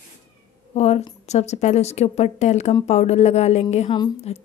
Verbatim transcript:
और सबसे पहले उसके ऊपर टैल्कम पाउडर लगा लेंगे हम।